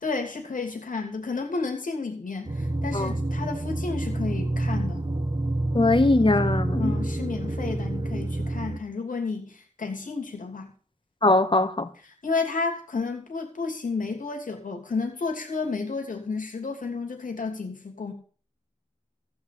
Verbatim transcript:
对，是可以去看的，可能不能进里面，但是哦，它的附近是可以看的。可以呀。嗯，是免费的，你可以去看看，如果你感兴趣的话。好，好，好。因为它可能步步行没多久，可能坐车没多久，可能十多分钟就可以到景福宫。